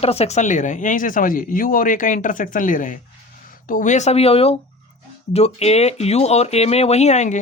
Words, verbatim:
Intersection ले रहे हैं, यहीं से समझिए यू और ए का इंटरसेक्शन ले रहे हैं, तो वे सभी अवयव जो ए यू और ए में वहीं आएंगे।